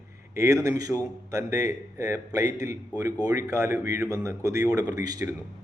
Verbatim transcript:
ഏത് നിമിഷവും തൻ്റെ പ്ലേറ്റിൽ ഒരു കോഴിക്കാല് വീഴുമെന്ന് കൊതിയോടെ പ്രതീക്ഷിച്ചിരുന്നു.